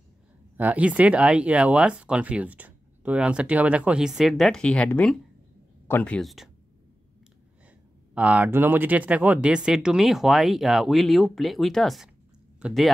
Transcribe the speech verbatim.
He said I was confused. তো আনসারটি হবে দেখো he said that he had been confused. আর দু নম্বর যেটি আছে দেখো they said to me why will you play with us. তো দে